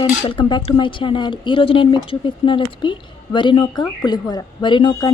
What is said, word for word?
Friends, welcome back to my channel. ఈరోజు నేను మీకు చూపిస్తున్న రెసిపీ వరి నూక పులిహోర. వరి నూక